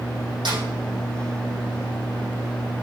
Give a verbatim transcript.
(no speech)